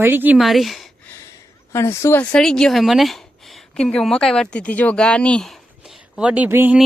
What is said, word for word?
ભડકી મારી અને સુવા સડી ગયો હોય મને, કેમ કે હું મકાઈ વાળતી હતી. જો ગાની વડી ભીંની